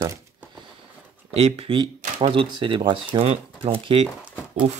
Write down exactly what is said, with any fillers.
Et puis trois autres célébrations planquées au fond.